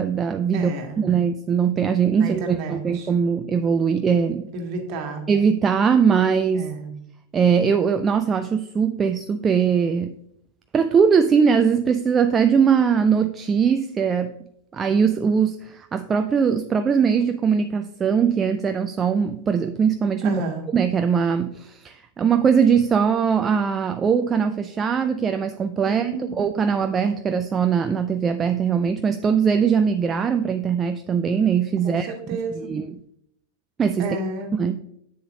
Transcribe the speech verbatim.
Da vida É. humana, isso não tem a gente Na infelizmente não tem internet. como evoluir eh, Evitar. evitar, mas, É. eh, eu eu nossa, eu acho super, super pra tudo, assim, né, às vezes precisa até de uma notícia, aí os os as próprios os próprios meios de comunicação que antes eram só um por exemplo, principalmente no Aham. Brasil, né, que era uma uma coisa de só a ou o canal fechado, que era mais completo, ou o canal aberto, que era só na na TV aberta realmente, mas todos eles já migraram pra internet também, né, e Com fizeram certeza. esse essa extensão, É. né.